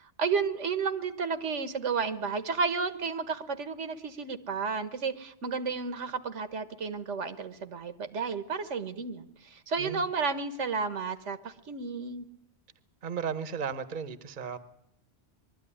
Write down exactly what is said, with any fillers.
Ayun, ayun lang din talaga, eh, sa gawaing bahay. Tsaka 'yun, kayong magkakapatid huwag kayong nagsisilipan. Kasi maganda yung nakakapaghati-hati kayo ng gawain talaga sa bahay ba dahil para sa inyo din 'yun. So 'yun, Hmm. 'no, maraming salamat sa pakikinig. Ah, maraming salamat rin dito sa